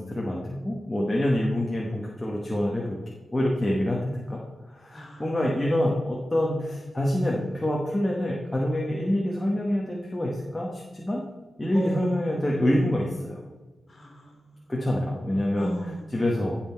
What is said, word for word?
들을 만들고 뭐 "내년 일 분기엔 본격적으로 지원을 해 볼게." 뭐 이렇게 얘기를 한다든가 뭔가 이런 어떤 자신의 목표와 플랜을 가족에게 일일이 설명해야 될 필요가 있을까 싶지만 일일이 어. 설명해야 될 의무가 있어요. 그렇잖아요. 왜냐하면 어. 집에서